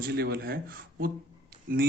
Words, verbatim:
level है वो